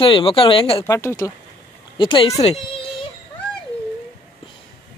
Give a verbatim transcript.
మొక్క ఏం కాదు పట్టు ఇట్లా ఇట్లా ఇసిరే